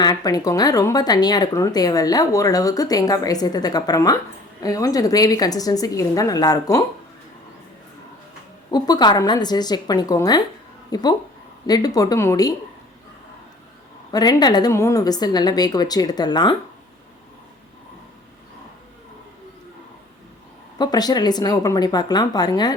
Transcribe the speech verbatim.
Add பண்ணிக்கோங்க. ரொம்ப தண்ணியாக இருக்கணும்னு தேவையில்லை. ஓரளவுக்கு தேங்காய் பால் சேர்த்ததுக்கப்புறமா கொஞ்சம் கிரேவி கன்சிஸ்டன்சிக்கு இருந்தால் நல்லாயிருக்கும். உப்பு காரம்லாம் இந்த ஸ்டேஜ் செக் பண்ணிக்கோங்க. இப்போது லெட்டு போட்டு மூடி ஒரு ரெண்டு அல்லது மூணு விசில் நல்லா வேக வச்சு எடுத்துடலாம். இப்போ ப்ரெஷர் ரிலீஸ்னால் ஓப்பன் பண்ணி பார்க்கலாம். பாருங்கள்,